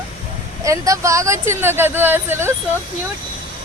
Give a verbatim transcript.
ఎంత బాగా వచ్చిందో కదా అసలు, సో క్యూట్.